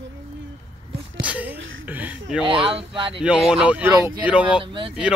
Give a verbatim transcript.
You don't want. You don't want no. You don't. You don't want. You don't.